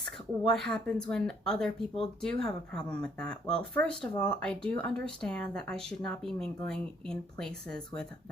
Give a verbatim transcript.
What happens when other people do have a problem with that? Well, first of all, I do understand that I should not be mingling in places with